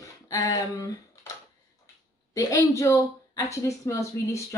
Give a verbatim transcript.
um the angel actually smells really strong.